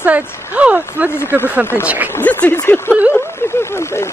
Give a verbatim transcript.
Смотрите, какой фонтанчик. Действительно, какой фонтанчик.